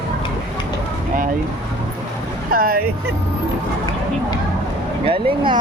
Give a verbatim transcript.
Hi. Hi. Galing nga.